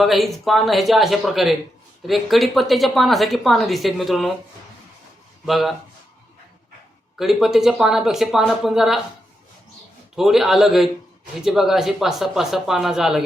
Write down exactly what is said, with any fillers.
बघा हीच पानं ह्याच्या अशा प्रकारे, तर एक कडीपत्त्याच्या पानासारखी पानं दिसतात मित्रांनो. बघा कडीपत्त्याच्या पानापेक्षा पानं पण जरा थोडी अलग आहेत. ह्याचे बघा असे पाच सहा पाच सहा पानाचा अलग